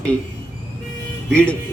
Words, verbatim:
Beed